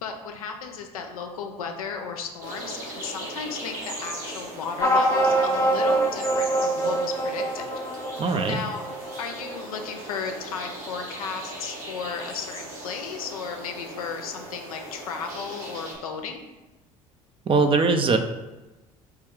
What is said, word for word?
But what happens is that local weather or storms can sometimes make the actual water levels a little different from what was predicted. All right. Now, are you looking for tide forecasts for a certain place or maybe for something like travel or boating? Well, there is a